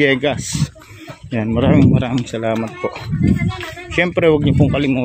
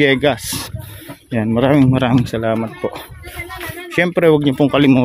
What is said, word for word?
Villegas. Yan, maraming maraming salamat po. Siyempre, huwag niyo pong kalimutan